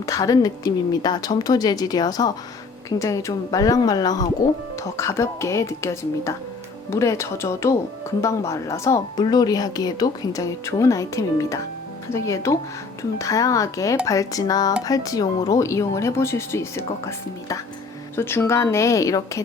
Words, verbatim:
다른 느낌입니다. 점토 재질이어서 굉장히 좀 말랑말랑하고 더 가볍게 느껴집니다. 물에 젖어도 금방 말라서 물놀이 하기에도 굉장히 좋은 아이템입니다. 그래서 얘도 좀 다양하게 발찌나 팔찌용으로 이용을 해보실 수 있을 것 같습니다. 그래서 중간에 이렇게